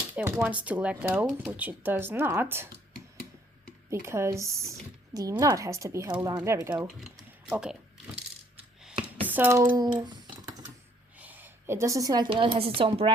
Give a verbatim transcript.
it wants to let go, which it does not, because the nut has to be held on. There we go. Okay. So, it doesn't seem like the nut has its own bracket.